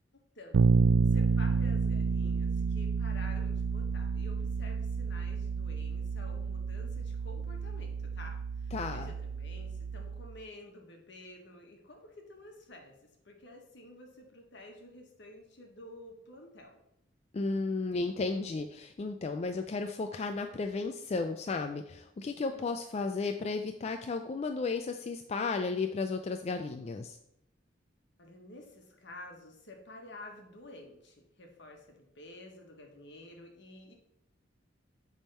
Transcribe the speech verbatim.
Então, separe as galinhas que pararam de botar e observe sinais de doença ou mudança de comportamento, tá? Veja Tá. também se estão comendo, bebendo e como que estão as fezes, porque assim você protege o restante do plantel. Hum, entendi. Então, mas eu quero focar na prevenção, sabe? O que que eu posso fazer para evitar que alguma doença se espalhe ali para as outras galinhas? Olha, nesses casos, separe a ave doente, reforce a limpeza do galinheiro e